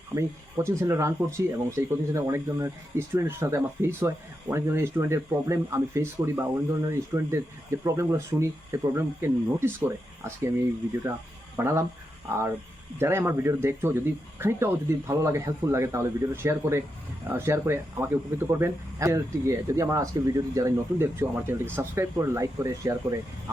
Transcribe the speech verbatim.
আমি coaching centre run করছি এবং সেই কোচিং সেন্টারে অনেক ধরনের স্টুডেন্টের সাথে আমার ফেস হয়, অনেক ধরনের স্টুডেন্টের প্রবলেম আমি ফেস করি বা অনেক ধরনের স্টুডেন্টদের যে প্রবলেমগুলো শুনি সেই প্রবলেমকে নোটিস করে আজকে আমি এই ভিডিওটা বানালাম। আর যারাই আমার ভিডিওটা দেখছো, যদি খানিকটাও যদি ভালো লাগে, হেল্পফুল লাগে, তাহলে ভিডিওটা শেয়ার করে শেয়ার করে আমাকে উপকৃত করবেন। চ্যানেলটিকে যদি আমার আজকের ভিডিওটি যারা নতুন দেখছো, আমার চ্যানেলটিকে সাবস্ক্রাইব করে, লাইক করে, শেয়ার করে